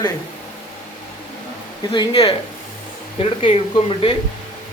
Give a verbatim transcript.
ಇದು ಹಿಂಗೆ ಎರಡು ಕೈ ಇಟ್ಕೊಂಡ್ಬಿಟ್ಟು